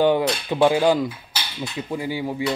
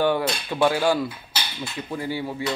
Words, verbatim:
ke Baredan, meskipun ini mobil